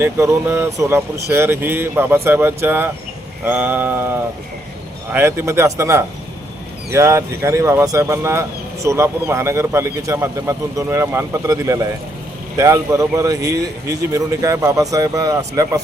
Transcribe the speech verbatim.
करून सोलापूर शहर ही बाबासाहेबांच्या हयातीमध्ये असताना या ठिकाणी बाबासाहेबांना सोलापूर महानगरपालिकेच्या माध्यमातून दोन वेळा मानपत्र दिलेलं आहे। त्याचबरोबर ही ही जी मिरवणूक आहे बाबासाहेब असल्यापासून